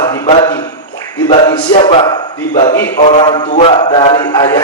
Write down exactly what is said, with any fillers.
dibagi. Dibagi siapa? Dibagi orang tua dari ayah